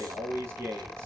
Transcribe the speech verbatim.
Always gaze.